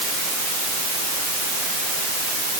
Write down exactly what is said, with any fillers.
(no speech)